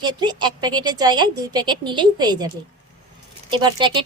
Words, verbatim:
ক্ষেত্রে এক প্যাকেটের জায়গায় দুই প্যাকেট নিলেই হয়ে যাবে। এবার প্যাকেট